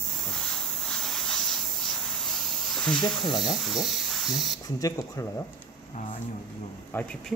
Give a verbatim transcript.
군대 컬러냐 이거? 네? 군대 거 컬러야? 아 아니요 이거 아이피피?